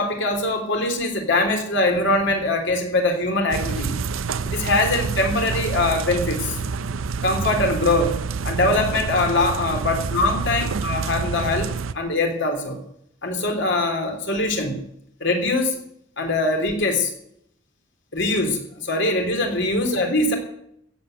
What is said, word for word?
Topic also, pollution is the damage to the environment uh, caused by the human activity. This has a temporary uh, benefits, comfort and growth, and development, uh, la- uh, but long time uh, harm the health and earth also. And so, uh, solution, reduce and uh, recase, reuse. Sorry, reduce and reuse, uh, recycle